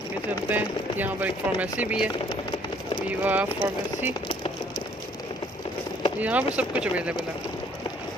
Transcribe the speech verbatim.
ये चलते हैं, यहाँ पर एक फार्मेसी भी है, वीवा फार्मेसी, यहाँ पर सब कुछ अवेलेबल है।